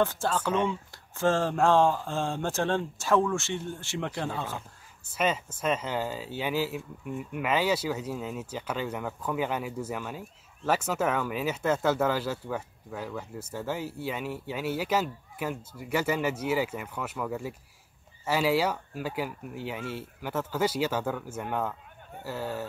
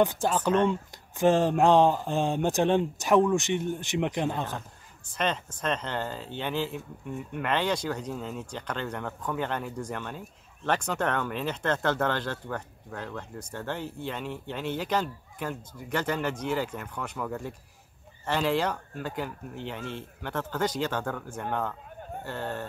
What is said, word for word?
في التأقلم مع مثلا تحولوا شي شي مكان اخر. صحيح صحيح يعني معايا شي وحدين يعني تيقريو زعما بروميير اني دوزيام اني لاكسون تاعهم يعني حتى حتى لدرجه واحد واحد الاستاذه يعني يعني هي كانت كانت قالت لنا ديريكت يعني فرانشمون قالت لك انايا ما كان يعني ما تقدرش هي تهضر زعما